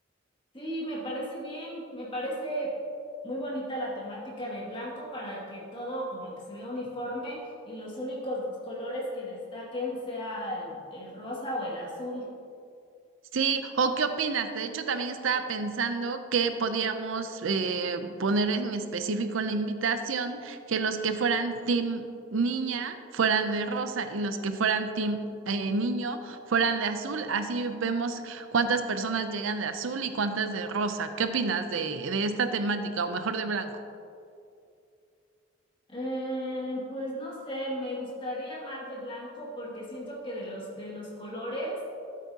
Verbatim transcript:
Sí, me parece bien, me parece muy bonita la temática del blanco para que todo como que se vea uniforme y los únicos colores que destaquen sea el, el rosa o el azul. Sí, ¿o qué opinas? De hecho, también estaba pensando que podíamos eh, poner en específico en la invitación que los que fueran team niña fueran de rosa y los que fueran team eh, niño fueran de azul. Así vemos cuántas personas llegan de azul y cuántas de rosa. ¿Qué opinas de, de esta temática o mejor de blanco? Eh, pues no sé, me gustaría más de blanco porque siento que de los, de los colores